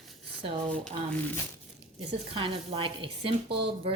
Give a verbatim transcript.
So um, this is kind of like a simple